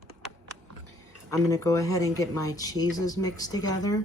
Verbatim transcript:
I'm going to go ahead and get my cheeses mixed together.